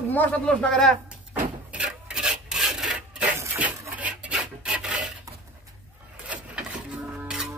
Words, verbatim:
Mostra de luz na garagem.